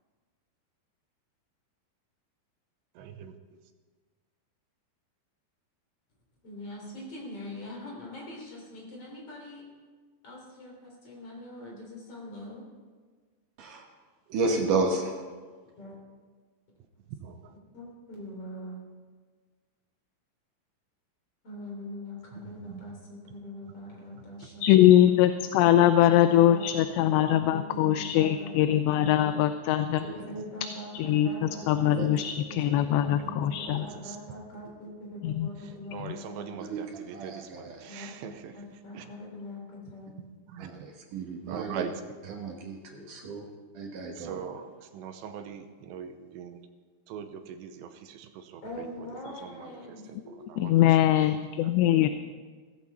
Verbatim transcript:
Can you hear me, please? Yes, we can hear you. I don't know. Maybe it's just me. Can anybody else hear Pastor Emmanuel, or does it sound low? Yes, it does. Yeah. Jesus Kalabarado Shatarabako Shekiribara Batanda Jesus Kabarushi Kelabarakosha. Don't worry, somebody must be activated this morning. All right. So, you know, somebody, you know, you've been told, okay, this is the office you're supposed to operate, but it hasn't manifested. But I want us to pray. Amen. Can hear you.